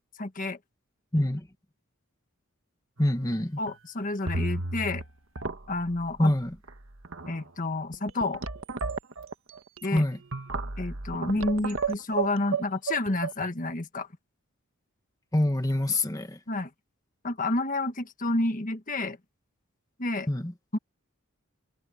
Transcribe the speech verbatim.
酒うん。うん。をそれぞれ入れて、あの、あ、うん。はえっと、砂糖い。で、はい。えっと、ニンニク、生姜の、なんかチューブのやつあるじゃないですか。あ、ありますね。はい。なんかあの辺を適当に入れて、で、うん。